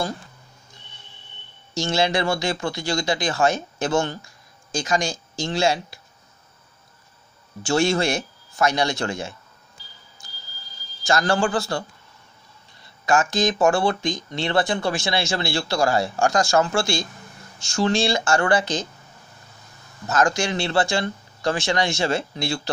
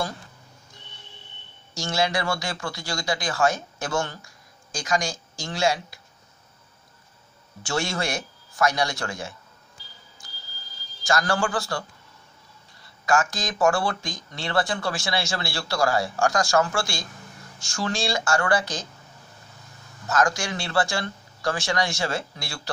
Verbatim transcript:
ইংল্যান্ডের মধ্যে প্রতিযোগিতাটি হয় এবং এখানে ইংল্যান্ড জয়ী হয়ে ফাইনালে চলে যায়। চার নম্বর প্রশ্ন, কাকে পরবর্তী নির্বাচন কমিশনার হিসেবে নিযুক্ত করা হয়? অর্থাৎ সম্প্রতি সুনীল আরোরাকে ভারতের নির্বাচন কমিশনার হিসেবে নিযুক্ত